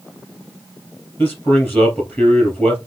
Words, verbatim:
This brings up a period of wet